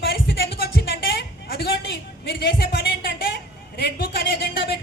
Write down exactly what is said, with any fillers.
పరిస్థితి ఎందుకు వచ్చిందంటే అదిగోండి మీరు చేసే పని ఏంటంటే రెడ్ బుక్ అనే ఎజెండా